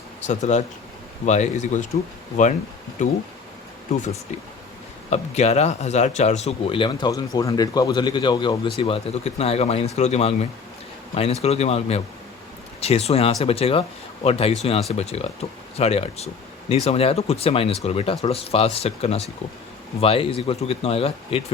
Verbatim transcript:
सत्रह Y is equals to one two to fifty. अब ग्यारह हज़ार चार सौ को इलेवन थाउजेंड फोर हंड्रेड को आप उधर लेके जाओगे, ऑब्वियस ही बात है, तो कितना आएगा, माइनस करो दिमाग में, माइनस करो दिमाग में। अब छः सौ यहाँ से बचेगा और ढाई सौ यहाँ से बचेगा, तो साढ़े आठ सौ। नहीं समझ आया तो खुद से माइनस करो बेटा, थोड़ा फास्ट चेक करना सीखो। y इज इक्वल टू कितना आएगा, एट